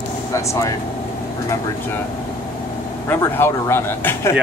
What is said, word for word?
That's how I remembered to, remembered how to run it. Yeah.